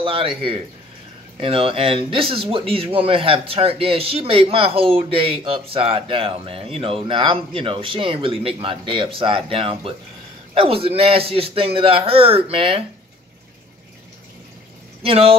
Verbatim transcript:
out of here. You know, and this is what these women have turned in. She made my whole day upside down, man. You know, now I'm, you know, she ain't really make my day upside down, but that was the nastiest thing that I heard, man. You know.